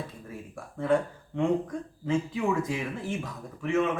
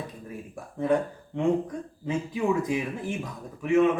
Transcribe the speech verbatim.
കേന്ദ്രീകരിക്കുക. നിങ്ങളുടെ മൂക്ക് നെറ്റിയോട് ചേരുന്ന ഈ ഭാഗത്ത് പുരികങ്ങൾ